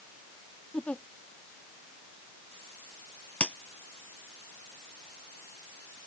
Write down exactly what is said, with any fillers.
(no speech)